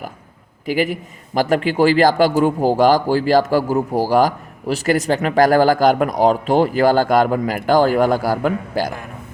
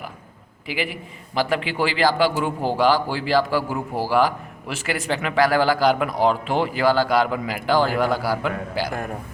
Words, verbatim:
ठीक है जी। मतलब कि कोई भी आपका ग्रुप होगा कोई भी आपका ग्रुप होगा उसके रिस्पेक्ट में पहले वाला कार्बन ऑर्थो, ये वाला कार्बन मेटा और ये वाला कार्बन पैरा।